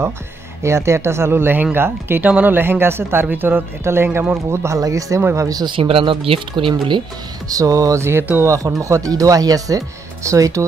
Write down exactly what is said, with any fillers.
ইয়াতে এটা চালো লেহেঙ্গা কেইটা মানো লেহেঙ্গা আছে তার ভিতৰত এটা লেহেঙ্গা মোৰ বহুত ভাল লাগিছে মই ভাবিছো সিমৰানক গিফট কৰিম বুলি সো যেহেতু সন্মুখত ঈদ আহি আছে সো এইটো